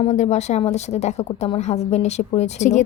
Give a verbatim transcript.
আমাদের বাসায় আমাদের সাথে দেখা করতে আমার হাজবেন্ড এসে পড়েছিল।